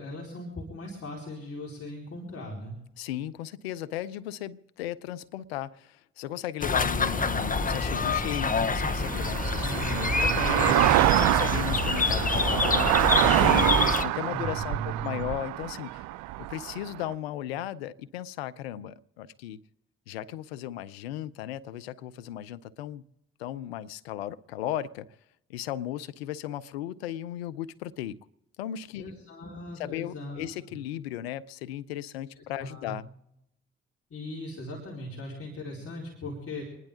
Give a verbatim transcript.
elas são um pouco mais fáceis de você encontrar, né. Sim, com certeza, até de você teletransportar. Você consegue levar ali um sachê de tinta, você consegue levar um sachê de você tem uma duração um pouco maior. Então, assim, eu preciso dar uma olhada e pensar: "Caramba, eu acho que já que eu vou fazer uma janta, né, talvez já que eu vou fazer uma janta tão tão mais calor calórica, esse almoço aqui vai ser uma fruta e um iogurte proteico". Então, acho que Exato, saber o esse exato, equilíbrio, né, seria interessante para exato. ajudar. Isso, exatamente. Eu acho que é interessante porque